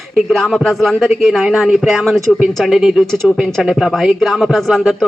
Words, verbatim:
ఈ గ్రామ ప్రజలందరికీ నాయనా నీ ప్రేమను చూపించండి, నీ రుచి చూపించండి ప్రభా. ఈ గ్రామ ప్రజలందరితో